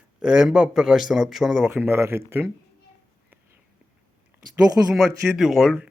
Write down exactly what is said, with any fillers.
E, Mbappe kaç tane atmış ona da bakayım merak ettim. dokuz maç yedi gol.